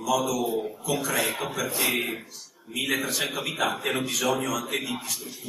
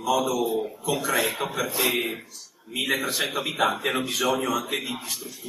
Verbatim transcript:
in modo concreto, perché milletrecento abitanti hanno bisogno anche di, di strutture